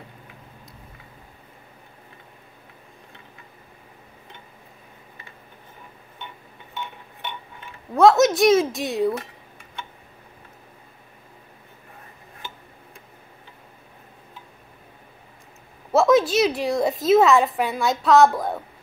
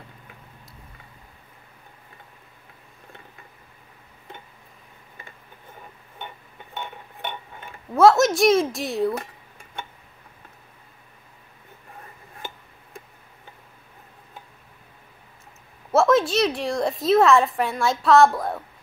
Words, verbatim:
What would you do What would you do if you had a friend like Pablo?